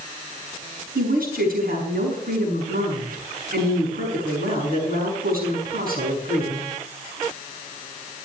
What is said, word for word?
He wished her to have no freedom of mind, and knew perfectly well that Ralph was an apostle of freedom.